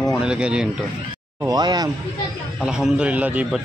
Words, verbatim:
होने लगे जी इंटर। तो आया अल्हम्दुलिल्लाह जी।